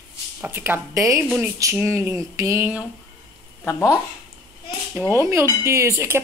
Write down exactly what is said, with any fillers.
Pra ficar bem bonitinho, limpinho. Tá bom? Oh, meu Deus, isso aqui é